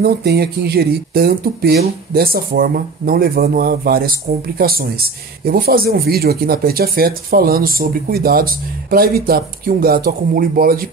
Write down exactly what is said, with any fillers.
não tenha que ingerir tanto pelo, dessa forma não levando a várias complicações. Eu vou fazer um vídeo aqui na Pet Afeto falando sobre cuidados para evitar que um gato acumule bola de